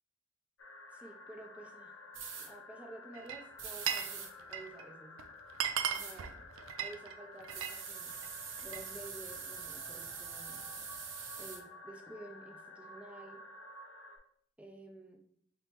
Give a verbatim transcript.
Sí, pero pues a pesar de tenerlas, todas son país a veces. O sea, hay esa falta de aplicación de las leyes, bueno, el descuido institucional. Eh,